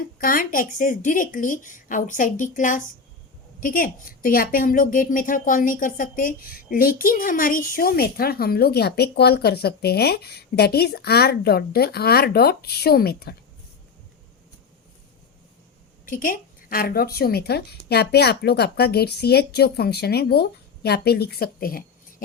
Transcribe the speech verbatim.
Can't access directly outside the class. ठीक है, तो यहाँ पे हम लोग गेट मेथड कॉल नहीं कर सकते, लेकिन हमारी शो मेथड हम लोग यहाँ पे कॉल कर सकते हैं, that is R dot the R dot show method. ठीक है, आर डॉट शो मेथड, यहाँ पे आप लोग आपका गेट सी एच जो फंक्शन है वो यहाँ पे लिख सकते हैं।